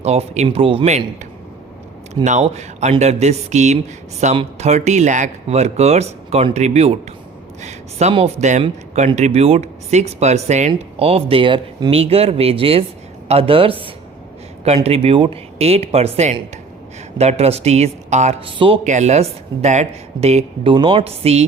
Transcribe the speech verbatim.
of improvement. Now under this scheme some thirty lakh workers contribute. Some of them contribute six percent of their meager wages, others contribute eight percent. The trustees are so callous that they do not see